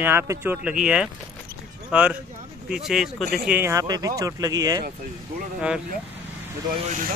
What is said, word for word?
यहाँ पे चोट लगी है और पीछे इसको देखिए यहाँ पे भी चोट लगी है और